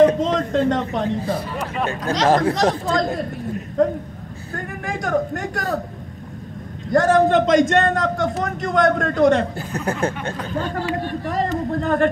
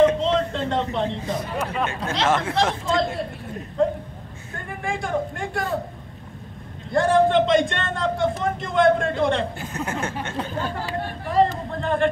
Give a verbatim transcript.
Boat ठंडा पानी था। मैं हमजा को कॉल कर रही हूँ। नहीं नहीं करो नहीं करो यार, हमजा पहचान आपका फोन क्यों वाइब्रेट हो रहा है?